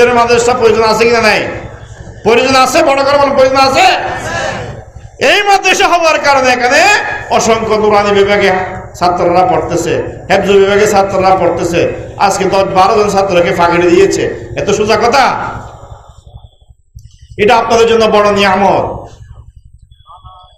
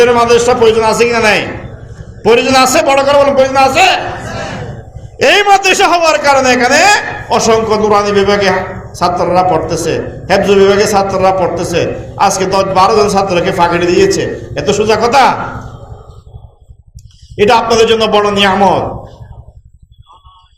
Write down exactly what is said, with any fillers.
মাদ্রাসা প্রয়োজন আছে কিনা নাই? প্রয়োজন আছে, বড় করে বলেন প্রয়োজন আছে। এই মাদ্রাসা হওয়ার কারণে এখানে অসংখ্য নুরানি বিভাগে ছাত্ররা পড়তেছে, হেফজ বিভাগে ছাত্ররা পড়তেছে। আজকে দশ বারো জন ছাত্রকে ফাঁকি দিয়েছে, এত সোজা কথা? এটা আপনাদের জন্য বড় নিয়ামত।